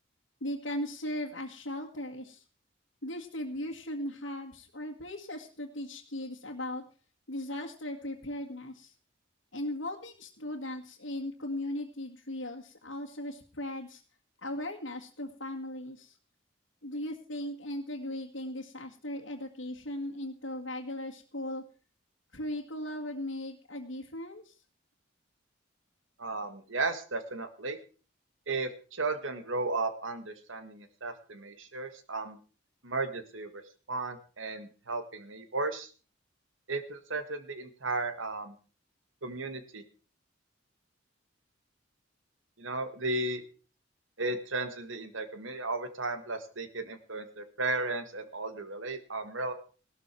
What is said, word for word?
They can serve as shelters, distribution hubs, or places to teach kids about disaster preparedness. Involving students in community drills also spreads awareness to families. Do you think integrating disaster education into regular school curricula would make a difference? Um, yes, definitely. If children grow up understanding safety measures, um, emergency response, and helping neighbors, it will strengthen the entire um, community. You know, the it transcends the entire community over time. Plus, they can influence their parents and all the relate um rel-